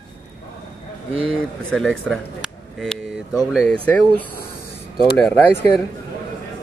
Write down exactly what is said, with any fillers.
Y pues el extra. Eh, doble Zeus, doble Riseher,